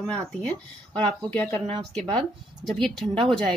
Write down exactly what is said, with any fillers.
में आती है। और आपको क्या करना है, उसके बाद जब ये ठंडा हो जाएगा